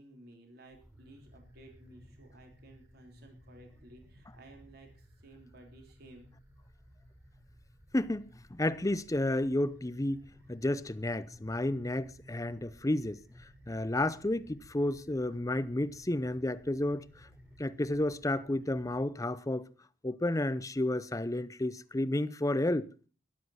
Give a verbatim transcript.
me like please update me so I can function correctly. I am like same body same. At least uh, your T V just nags. Mine nags and freezes. Uh, last week it froze uh, my mid scene, and the actress was actresses was stuck with the mouth half of open, and she was silently screaming for help.